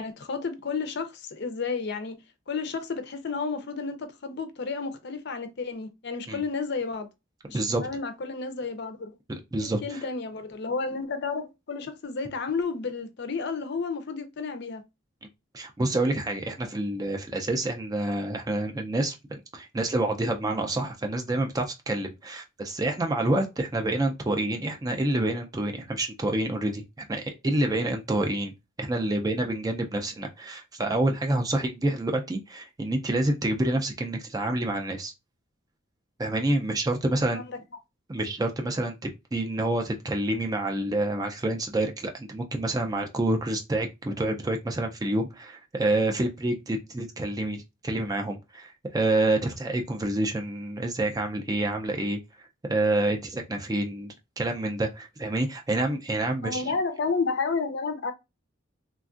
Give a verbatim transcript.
يعني تخاطب كل شخص إزاي؟ يعني كل شخص بتحس إن هو المفروض إن أنت تخاطبه بطريقة مختلفة عن التاني، يعني مش كل مم. الناس زي بعض، مش بالظبط هتتعامل مع كل الناس زي بعض. ب- في بالظبط سكيل تانية برضو اللي هو إن أنت تعرف كل شخص إزاي تعامله بالطريقة اللي هو المفروض يقتنع بيها. بص اقول لك حاجه، احنا في ال- في الاساس احنا احنا الناس الناس لبعضيها بمعنى اصح، فالناس دايما بتعرف تتكلم. بس احنا مع الوقت احنا بقينا انطوائيين. احنا ايه اللي بقينا انطوائيين؟ احنا مش انطوائيين اوريدي، احنا ايه اللي بقينا انطوائيين؟ احنا اللي بقينا بنجنب نفسنا. فاول حاجه هنصحك بيها دلوقتي ان انت لازم تجبري نفسك انك تتعاملي مع الناس. فاهماني؟ مش شرط مثلا عندك حق. مش شرط مثلا تبتدي ان هو تتكلمي مع ال مع الكلاينتس دايركت. لا، انت ممكن مثلا مع الكووركرز بتاعك بتوع بتوعك مثلا في اليوم، آه، في البريك تبتدي تتكلمي تتكلمي معاهم. آه، تفتح اي كونفرزيشن، ازيك، عامل ايه، عامله ايه، آه، انت ساكنه فين، كلام من ده. فاهماني؟ اي نعم، اي نعم. مش والله أنا فعلا بحاول إن أنا أبقى